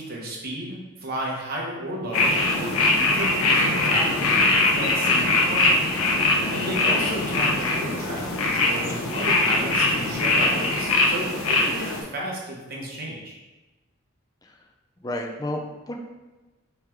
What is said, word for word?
their speed, fly higher or lower. They also talk about travel. Other pilots can share others, so they can react fast if things change. Right. Well, what